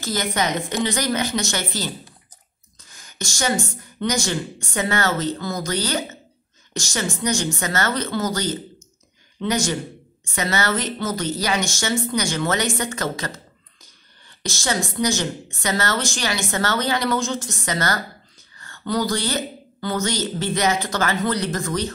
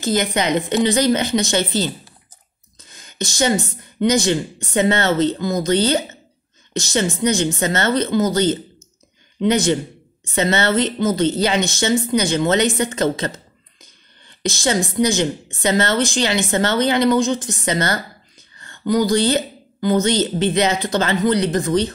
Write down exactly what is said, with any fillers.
يا ثالث إنه زي ما إحنا شايفين الشمس نجم سماوي مضيء، الشمس نجم سماوي مضيء، نجم سماوي مضيء يعني الشمس نجم وليست كوكب. الشمس نجم سماوي، شو يعني سماوي؟ يعني موجود في السماء. مضيء، مضيء بذاته، طبعا هو اللي بضوي،